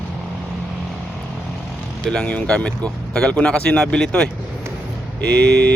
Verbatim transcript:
Ito lang yung gamit ko. Tagal ko na kasi nabili ito eh. Eh